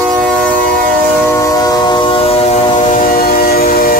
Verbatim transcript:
(no speech)